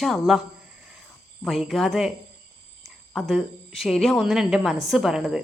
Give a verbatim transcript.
ഇൻഷാ അല്ലാഹ് വൈകാതെ അത് ശരിയാവുമെന്നാണ് എൻ്റെ മനസ്സ് പറയണത്.